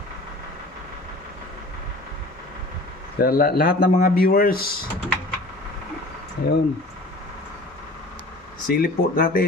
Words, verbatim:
Kaya lahat ng mga viewers, ayun, silip po natin.